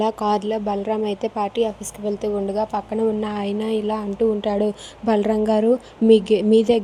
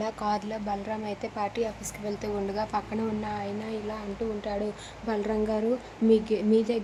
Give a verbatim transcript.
అలా కారులో బలరాం అయితే పార్టీ ఆఫీస్కి వెళ్తూ ఉండగా పక్కన ఉన్న ఆయన ఇలా అంటూ ఉంటాడు, బలరాం గారు మీ మీ దగ్గర